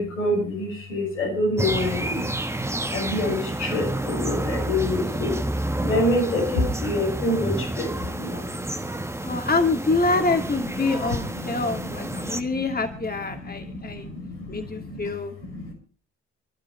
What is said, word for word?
grumbly face. I don't know what it is. I'm very stressed because I don't know. So, memories I can see, I feel much better. I'm glad I could be of help. I'm really happy I, I, I made you feel